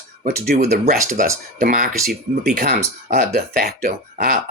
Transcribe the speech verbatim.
what to do with the rest of us. Democracy becomes uh, de facto. Uh,